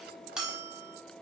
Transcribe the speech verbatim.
(no speech)